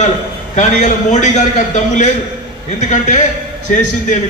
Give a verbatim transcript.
కానీ ఇలా మోడీ గారికి ఆ దమ్ము లేదు. ఎందుకంటే చేసిందేమి